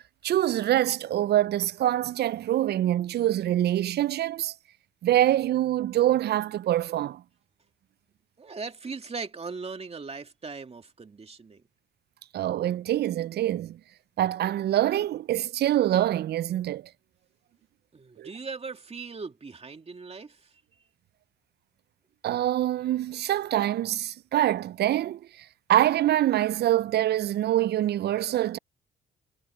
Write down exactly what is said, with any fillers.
Choose rest over this constant proving and choose relationships where you don't have to perform. Yeah, that feels like unlearning a lifetime of conditioning. Oh, it is, it is. But unlearning is still learning, isn't it? Mm. Do you ever feel behind in life? Um, sometimes, but then I remind myself there is no universal